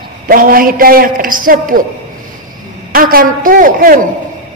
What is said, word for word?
bahwa hidayah tersebut akan turun